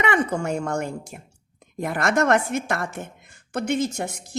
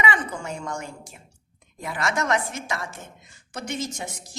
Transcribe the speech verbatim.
ранку, мої маленькі! Я рада вас вітати. Подивіться, скільки